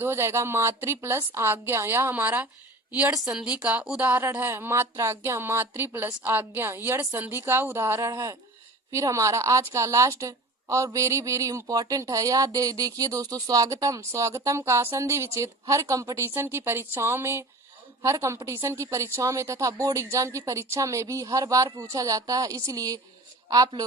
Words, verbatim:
हो जाएगा मातृ प्लस आज्ञा, यह हमारा यड़ संधि का उदाहरण है। मात्राज्ञा मातृ प्लस आज्ञा यड़ संधि का उदाहरण है। फिर हमारा आज का लास्ट और वेरी वेरी इम्पोर्टेंट है, यह दे, देखिए दोस्तों स्वागतम। स्वागतम का संधि विच्छेद हर कंपटीशन की परीक्षाओं में हर कंपटीशन की परीक्षाओं में तथा बोर्ड एग्जाम की परीक्षा में भी हर बार पूछा जाता है, इसलिए आप लोग